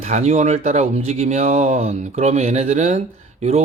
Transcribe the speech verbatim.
단위원을 따라 움직이면 그러면 얘네들은